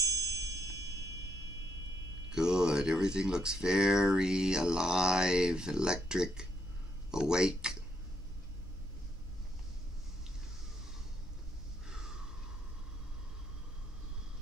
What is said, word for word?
Good. Everything looks very alive, electric, awake.